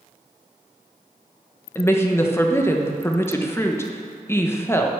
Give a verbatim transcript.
And making the forbidden the permitted fruit, Eve fell,